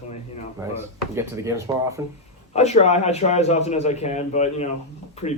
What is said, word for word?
You know, nice. But you get to the games more often? I try. I try as often as I can, but, you know, pretty